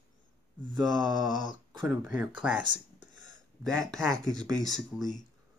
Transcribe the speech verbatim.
the Creme de la Creme Classic. That package basically